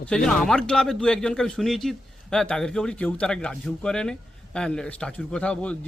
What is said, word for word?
সেই জন্য আমার ক্লাবে দু একজনকে আমি শুনিয়েছি, হ্যাঁ তাদেরকে বলি কেউ তারা গ্রাহ্যও করে না, স্ট্যাচুর কথা